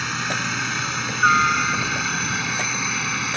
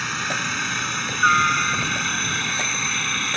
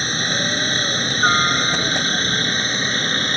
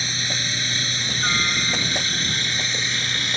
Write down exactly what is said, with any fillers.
(no speech)